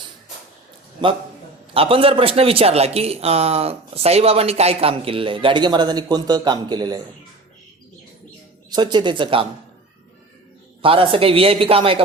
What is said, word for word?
मग आपण जर प्रश्न विचारला की साईबाबांनी काय काम केलेलं आहे, गाडगे महाराजांनी कोणतं काम केलेलं आहे, स्वच्छतेचं काम, फार असं काही व्ही आय पी काम आहे का